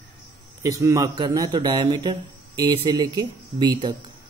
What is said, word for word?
इसमें मार्क करना है। तो डायमीटर ए से लेके बी तक